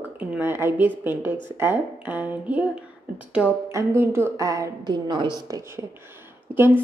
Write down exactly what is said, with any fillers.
in my I B S Paintex app, and here at the top I'm going to add the noise texture. You can